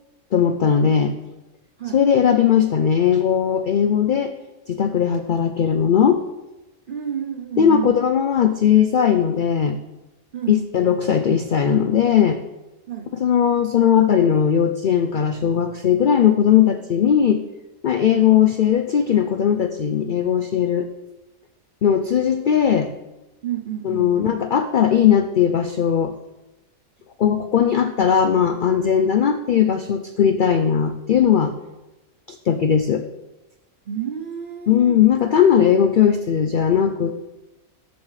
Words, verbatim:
と思ったので、それで選びましたね。英語、英語で自宅で働けるもの。で、まあ子供は小さいので、ろくさいといっさいなので、その、そのあたりの幼稚園から小学生ぐらいの子供たちに、まあ、英語を教える、地域の子供たちに英語を教えるのを通じて、そのなんかあったらいいなっていう場所、ここ、ここにあったらまあ安全だなっていう場所を作りたいなっていうのがきっかけです。うん、なんか単なる英語教室じゃなく